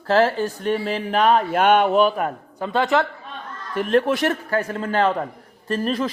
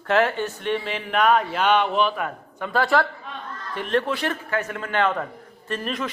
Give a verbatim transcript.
ከእስልምና ያወጣል። ሰምታችኋል? ትልቁ ሽርክ ከእስልምና ያወጣል። ትንሹ